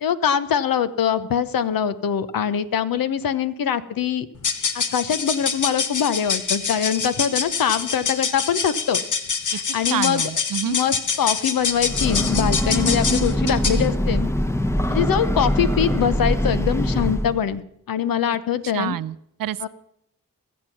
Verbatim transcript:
तेव्हा काम चांगलं होतं, अभ्यास चांगला होतो आणि त्यामुळे मी सांगेन, की रात्री आकाशात बघणं पण मला खूप भारी वाटतं. कारण कसं होतं ना, काम करता-करता आपण थकतो किती आणि छान मग हो. हं, हं. मस्त कॉफी बनवायची, बाल्कनीमध्ये आपली खुर्ची टाकलेली असते आणि जाऊन कॉफी पीत बसायचं एकदम शांतपणे आणि मला किती आठवतंय छान. खरंच. अ